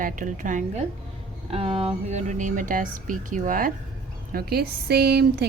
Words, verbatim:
lateral triangle. Uh, we're going to name it as P Q R. Okay, same thing.